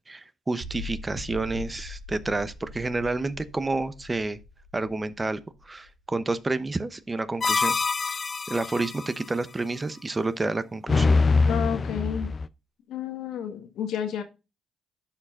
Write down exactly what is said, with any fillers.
justificaciones detrás, porque generalmente cómo se argumenta algo, con dos premisas y una conclusión. El aforismo te quita las premisas y solo te da la conclusión. Ah, ok. Mm, ya, ya.